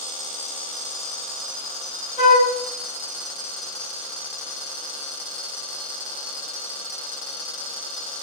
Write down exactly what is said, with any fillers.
(no speech)